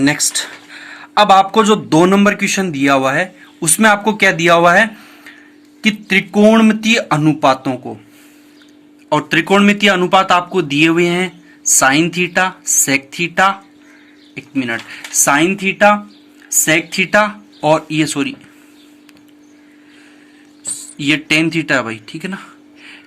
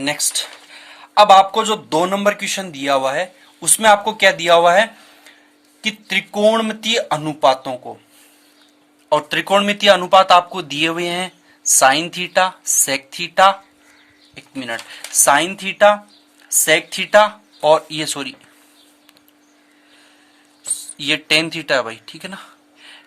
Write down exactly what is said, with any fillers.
next, अब आपको जो दो नंबर क्वेश्चन दिया हुआ है उसमें आपको क्या दिया हुआ है कि त्रिकोणमितीय अनुपातों को, और त्रिकोणमितीय अनुपात आपको दिए हुए हैं साइन थीटा, सेक थीटा, एक minute, sine theta, sec theta और ये सॉरी ये टेन थीटा है भाई, ठीक है ना,